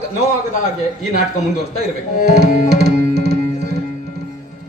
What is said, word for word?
ನೋವಾಗದ ಹಾಗೆ ಈ ನಾಟಕ ಮುಂದುವರಿಸ್ತಾ ಇರಬೇಕು.